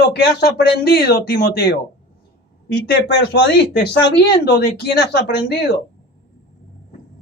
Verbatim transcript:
lo que has aprendido, Timoteo, y te persuadiste sabiendo de quién has aprendido.